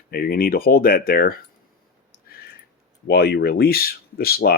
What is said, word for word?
Now you're going to need to hold that there while you release the slide.